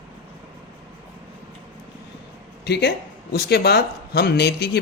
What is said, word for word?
ठीक है। उसके बाद हम नेति की